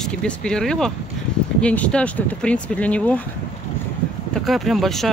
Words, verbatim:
без перерыва. Я не считаю, что это, в принципе, для него такая прям большая